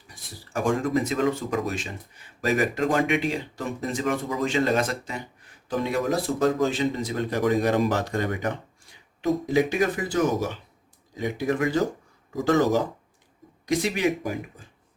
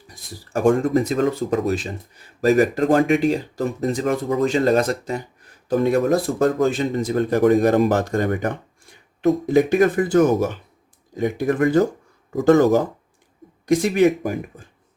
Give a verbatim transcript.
According to principle of superposition. भाई vector quantity है तो हम प्रिंसिपल ऑफ सुपरपोजिशन लगा सकते हैं। तो हमने क्या बोला, सुपरपोजिशन प्रिंसिपल के अकॉर्डिंग अगर हम बात करें बेटा तो इलेक्ट्रिकल फील्ड जो होगा, इलेक्ट्रिकल फील्ड जो टोटल होगा किसी भी एक पॉइंट पर,